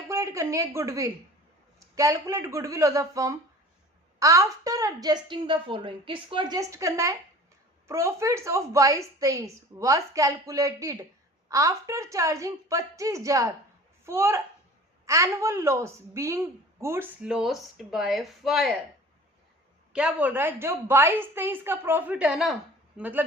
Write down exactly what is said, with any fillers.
Calculate करनी है goodwill, calculate goodwill of the firm after adjusting the following. किसको adjust करना है? प्रॉफिट्स ऑफ बाईस तेईस वाज कैलकुलेटेड आफ्टर चार्जिंग पच्चीस हजार for annual loss being goods lost by fire. क्या बोल रहा है? जो बाईस तेईस का प्रॉफिट है ना, मतलब